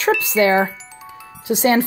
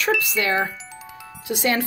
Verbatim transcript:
trips there. So sand